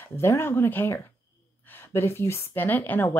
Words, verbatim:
they're not going to care. But if you spin it in a